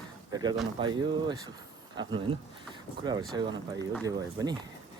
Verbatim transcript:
भेटघाट गर्न पाइयो, यसो आफ्नो होइन कुराहरू सेयर गर्न पाइयो, जे भए पनि